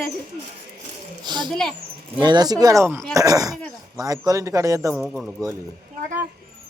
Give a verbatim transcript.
మేదసికి మా అక్కల ఇంటికి అడ చేద్దాము కొన్ని గోళీలు